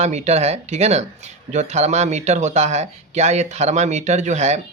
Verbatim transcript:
Thermometer है, ठीक है ना। जो थर्मामीटर होता है, क्या ये थर्मामीटर जो है